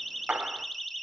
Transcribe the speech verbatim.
(no speech)